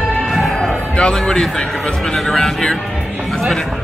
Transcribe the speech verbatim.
Darling, what do you think of us spinning it around here? I spin it